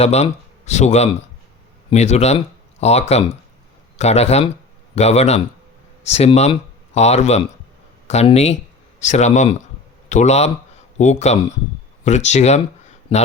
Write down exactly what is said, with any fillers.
ரிஷபம் சுகம், மிதுனம் ஆக்கம், கடகம் கவனம், சிம்மம் ஆர்வம், கன்னி சிரமம், துலாம் ஊக்கம், விருச்சிகம்